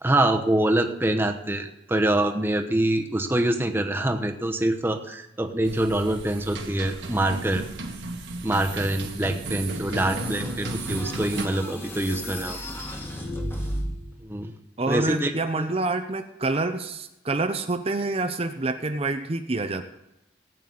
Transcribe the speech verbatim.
हाँ, वो अलग पेन आते हैं, पर अ, मैं अभी उसको यूज़ नहीं कर रहा, मैं तो सिर्फ़ अपने जो नॉर्मल पेन्स होती है, marker marker and black pen, जो डार्क ब्लैक पेन होती है, उसको ही मतलब अभी तो यूज़ कर रहा हूँ। हुँ, और वैसे देख क्या मंडला आर्ट में कलर्स कलर्स होते हैं या सिर्फ ब्लैक एंड व्हाइट ही किया जाता है?